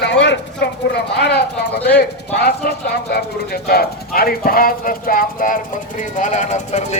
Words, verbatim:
संपूर्ण महाराष्ट्रामध्ये पासष्ट आमदार करून येतात आणि महाराष्ट्राचे आमदार मंत्री झाल्यानंतर